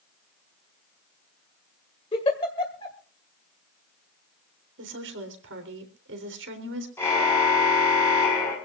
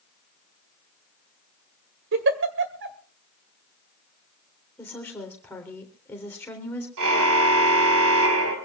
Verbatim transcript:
The Socialist Party is a strenuous